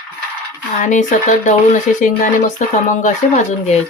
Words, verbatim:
आणि सतत ढवळून असे शेंगदाणे मस्त खमंग असे भाजून घ्यायचे.